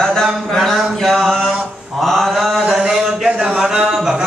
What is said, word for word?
तदं प्रणम्य आराधनेऽद्यतमना